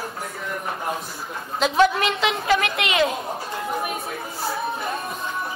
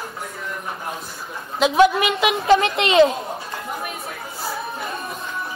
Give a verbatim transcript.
Nag-badminton kami tayo eh.